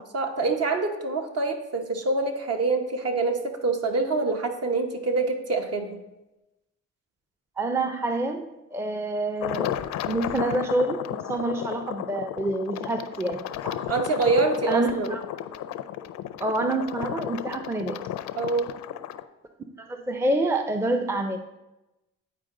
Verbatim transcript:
صح. طب انت عندك طموح طيب في في شغلك حاليا، في حاجة نفسك توصلي لها ولا حاسة ان انت كده جبتي اخرها؟ انا حاليا آه، لسه نازله شغل بس هو ملوش علاقه ب- ب- بشهادتي يعني. آه، انت غيرتي انا اصلا. متخرجه، اه انا متخرجه من سياحه فنادق، او الصحيه اداره اعمال.